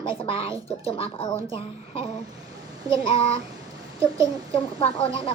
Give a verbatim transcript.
ใบสบายจุกจุ่มอ่ะโอนจ้ายินจุกจริงจุ่มบอลโอนยังด